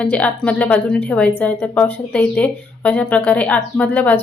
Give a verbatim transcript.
म्हणजे आतमधल्या बाजूने ठेवायचं आहे. तर पाहू शकता इथे अशा प्रकारे आतमधल्या बाजू